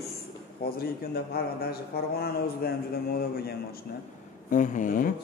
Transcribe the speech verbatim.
Hozirgi kunda Farg'ona, Farg'onaning o'zida ham juda moda bo'lgan mashina. Mhm.